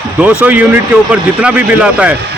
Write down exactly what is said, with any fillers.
दो सौ यूनिट के ऊपर जितना भी बिल आता है